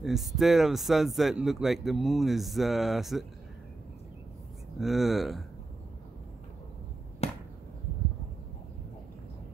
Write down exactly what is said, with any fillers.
Instead of a sunset, look like the moon is uh, uh